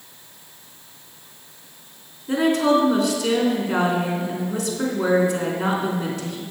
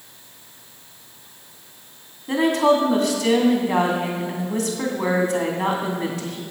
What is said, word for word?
Then I told them of Stone and Gaudium and the whispered words I had not been meant to hear.